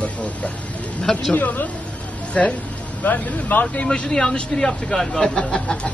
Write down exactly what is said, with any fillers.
Orada. Ben çok... Sen? Ben değil mi? Marka imajını yanlış biri yaptı galiba burada.